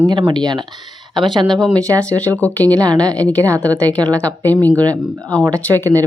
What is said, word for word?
ഭയങ്കര മടിയാണ്. അപ്പോൾ ചെന്നപ്പോൾ ഉമ്മച്ചി ആസ് യൂഷ്വൽ കുക്കിങ്ങിലാണ്. എനിക്ക് രാത്രിത്തേക്കുള്ള കപ്പയും മീൻ ഉടച്ചു വയ്ക്കുന്നൊരു